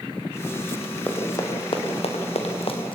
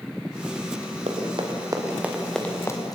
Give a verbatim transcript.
(no speech)